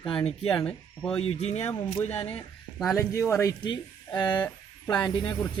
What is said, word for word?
കാണിക്കുകയാണ്. അപ്പോൾ യുജീനിയ മുമ്പ് ഞാൻ നാലഞ്ച് വെറൈറ്റി പ്ലാന്റിനെ കുറിച്ച്